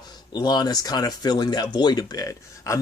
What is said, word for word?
Lana's kind of filling that void a bit. I'm